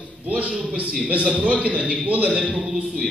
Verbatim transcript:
Боже упаси, ми за Прокіна ніколи не проголосуємо.